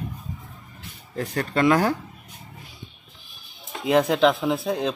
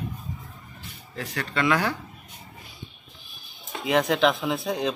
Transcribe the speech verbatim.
ये सेट करना है। यह सेट आसानी से